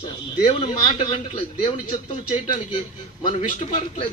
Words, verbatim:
దేవుని మాట వినట్లేదు, దేవుని చిత్తం చేయటానికి మనం ఇష్టపడట్లేదు.